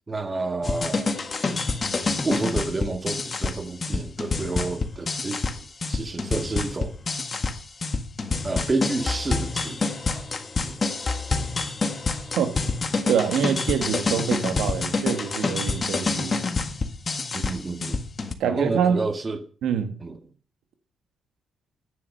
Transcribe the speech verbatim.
那复仇者的联盟终止之这部电影的最后的结局，其实算是一种呃悲剧式的结局。哼，对啊，因为电子收费找到人，确实是有点悲剧。嗯嗯嗯，感觉他主要是嗯嗯。